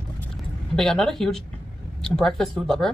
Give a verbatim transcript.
But yeah, I'm not a huge breakfast food lover.